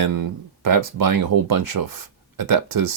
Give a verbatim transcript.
and perhaps buying a whole bunch of adapters